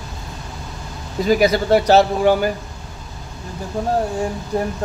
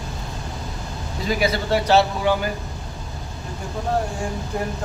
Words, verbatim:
इसमें कैसे पता है चार प्रोग्राम है? देखो ना एन टेन